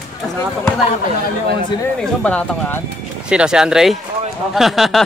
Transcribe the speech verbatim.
Banatang na tayo. Kanya-kanya onsi na yun. Ikaw banatang yan. Sino? Si Andre?